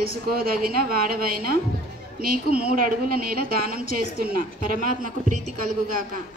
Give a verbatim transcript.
తెలుసుకోదగిన వాడవైన నీకు మూడు అడుగుల నేల దానం చేస్తున్నా. పరమాత్మకు ప్రీతి కలుగుగాక.